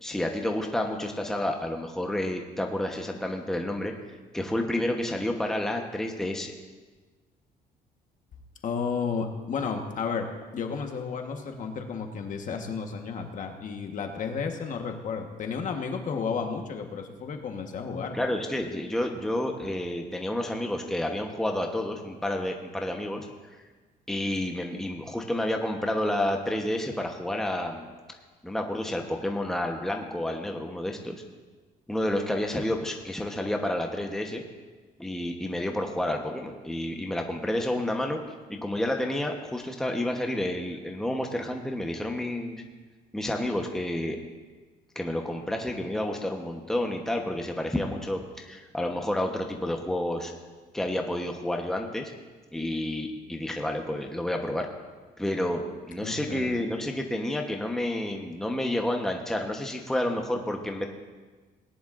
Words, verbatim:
si a ti te gusta mucho esta saga, a lo mejor eh, te acuerdas exactamente del nombre, que fue el primero que salió para la tres D S. Oh, bueno, a ver, yo comencé a jugar Monster Hunter como quien dice hace unos años atrás y la tres D S no recuerdo. Tenía un amigo que jugaba mucho, que por eso fue que comencé a jugarla. Claro, es que yo, yo eh, tenía unos amigos que habían jugado a todos, un par de, un par de amigos, y, me- y justo me había comprado la tres D S para jugar a, no me acuerdo si al Pokémon, al blanco o al negro, uno de estos. Uno de los que había salido, pues, que solo salía para la tres D S, y, y me dio por jugar al Pokémon. Y, y me la compré de segunda mano, y como ya la tenía, justo estaba, iba a salir el, el nuevo Monster Hunter, y me dijeron mis, mis amigos que, que me lo comprase, que me iba a gustar un montón y tal, porque se parecía mucho a lo mejor a otro tipo de juegos que había podido jugar yo antes, y, y dije, vale, pues lo voy a probar. Pero no sé qué, no sé qué tenía que no me, no me llegó a enganchar. No sé si fue a lo mejor porque en vez